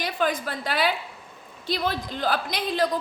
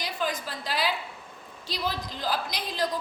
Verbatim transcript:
ये फर्ज बनता है कि वो अपने ही लोगों